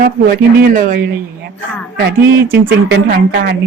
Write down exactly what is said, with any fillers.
ครอบครัวที่นี่เลยอะไรอย่างเงี้ยแต่ที่จริงๆเป็นทางการ